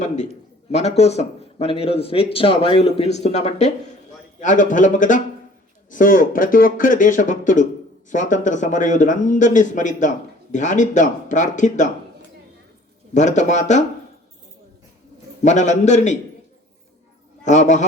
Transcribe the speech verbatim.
మంది మన కోసం మనం ఈరోజు స్వేచ్ఛా వాయువులు పీలుస్తున్నామంటే త్యాగ ఫలము కదా. సో ప్రతి ఒక్కరి దేశభక్తుడు స్వాతంత్ర సమరయోధుడు అందరినీ స్మరిద్దాం, ధ్యానిద్దాం, ప్రార్థిద్దాం. భరతమాత మనలందరినీ ఆ మహా